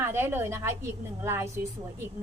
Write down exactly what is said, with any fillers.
มาได้เลยนะคะอีกหนึ่งลายสวยๆอีก